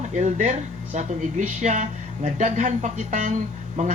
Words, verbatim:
elder sa atong iglesia nga daghan pa kitang mga